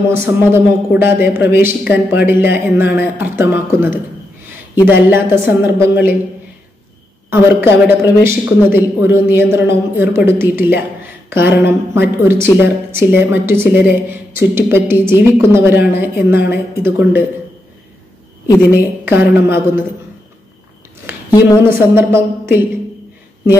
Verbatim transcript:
സമ്മതമോ കൂടാതെ പ്രവേശിക്കാൻ പാടില്ല എന്നാണ് അർത്ഥമാക്കുന്നത്. ഇതല്ലാത്ത സന്ദർഭങ്ങളിൽ അവർക്ക് അവിടെ പ്രവേശിക്കുന്നതിൽ ഒരു നിയന്ത്രണവും ഏർപ്പെടുത്തിയിട്ടില്ല. കാരണം ഒരു ചിലർ ചില മറ്റു ചിലരെ ചുറ്റിപ്പറ്റി ജീവിക്കുന്നവരാണ് എന്നാണ് ഇതുകൊണ്ട് ഇതിന് കാരണമാകുന്നത്. ഈ മൂന്ന് സന്ദർഭത്തിൽ